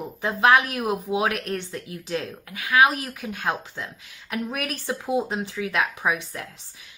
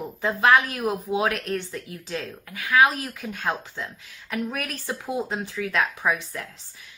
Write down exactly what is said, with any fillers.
the value of what it is that you do and how you can help them and really support them through that process.